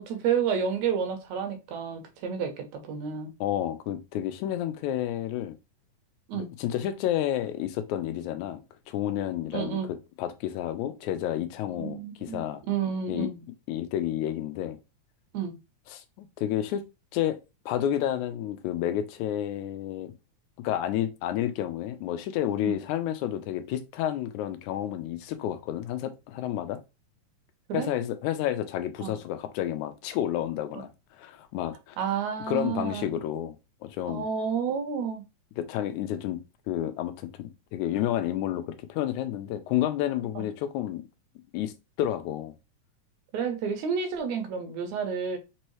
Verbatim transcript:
두 배우가 연기를 워낙 잘하니까 그 재미가 있겠다, 보면. 어, 그 되게 심리 상태를 그 응, 진짜 실제 있었던 일이잖아. 그 응, 조은현이란 응, 그 바둑 기사하고 제자 이창호 응, 기사의 응, 일대기 얘기인데 응, 되게 실제 바둑이라는 그 매개체가 아니, 아닐 경우에 뭐 실제 우리 응. 삶에서도 되게 비슷한 그런 경험은 있을 것 같거든. 한 사, 사람마다. 그래? 회사에서, 회사에서 자기 어, 부사수가 갑자기 막 치고 어. 올라온다거나 막 그런 아, 방식으로 어, 좀 어, 그러니까 자기 이제 좀 그 아무튼 좀 되게 유명한 인물로 그렇게 표현을 했는데 공감되는 부분이 어. 조금 있더라고. 그래, 되게 심리적인 그런 묘사를